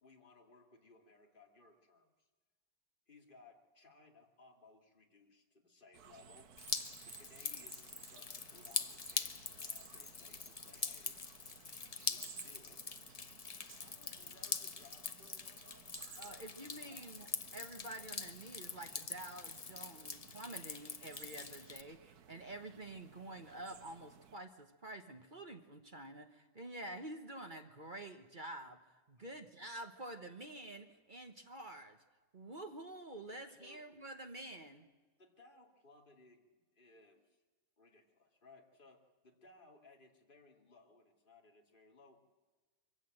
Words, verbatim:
We want to work with you, America, on your terms. He's got China almost reduced to the same level. The Canadians want to pay for that. They say, hey, let's do it. Uh, if you mean everybody on their knees, like the Dow Jones plummeting every other day, and everything going up almost twice as price, including from China, then yeah, he's doing a great job. Good job for the men in charge. Woohoo! Let's hear for the men. The Dow plummeting is ridiculous, right? So the Dow at its very low, and it's not at its very low,